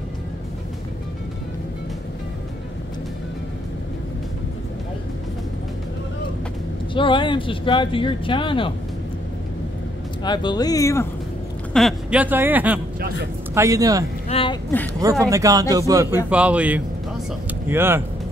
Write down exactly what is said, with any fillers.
Sir, I am subscribed to your channel. I believe. Yes, I am. Joshua. How you doing? Hi. We're Sorry. from the Gonzo nice book. We follow you. Awesome. Yeah.